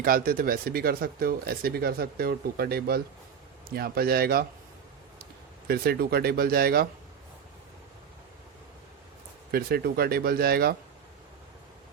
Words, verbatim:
निकालते थे वैसे भी कर सकते हो, ऐसे भी कर सकते हो। टू का टेबल यहाँ पर जाएगा, फिर से टू का टेबल जाएगा, फिर से टू का टेबल जाएगा,